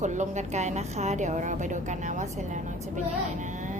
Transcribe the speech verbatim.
ขนลงกันไกลนะคะเดี๋ยวเราไปดูกันนะว่าเสร็จแล้วน้องจะเป็นยังไงนะ